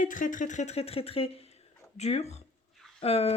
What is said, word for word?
très très très très très très dur. Euh,